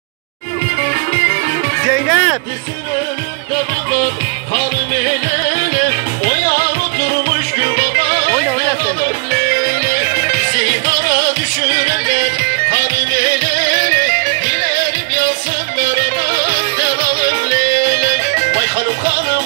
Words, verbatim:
Zeynep! Disin önünde bunlar hanım eylene, o yar oturmuş ki baba. Oyna oyna sen de. Zihara düşürenler hanım eylene, dilerim yansınlar aman delalım lele. Vay hanım hanım.